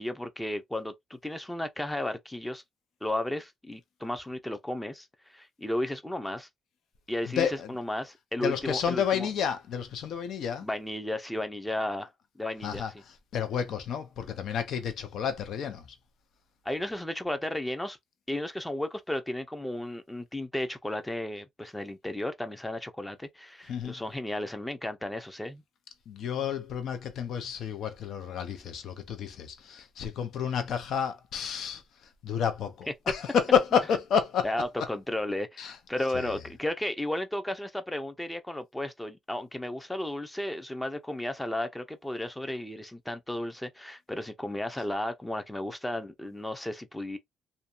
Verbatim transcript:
Y yo porque cuando tú tienes una caja de barquillos, lo abres y tomas uno y te lo comes, y luego dices uno más, y así de, dices uno más. El de último, los que son de último, vainilla, de los que son de vainilla. Vainilla, sí, vainilla, de vainilla, Ajá, sí. Pero huecos, ¿no? Porque también aquí hay de chocolate rellenos. Hay unos que son de chocolate rellenos, y hay unos que son huecos, pero tienen como un, un tinte de chocolate, pues en el interior, también saben a chocolate. Uh-huh. Entonces son geniales, a mí me encantan esos, ¿eh? Yo el problema que tengo es igual que los regalices, lo que tú dices. Si compro una caja, pff, dura poco. Autocontrol, ¿eh? Pero sí. Bueno, creo que igual en todo caso en esta pregunta iría con lo opuesto. Aunque me gusta lo dulce, soy más de comida salada. Creo que podría sobrevivir sin tanto dulce, pero sin comida salada como la que me gusta, no sé si pudi-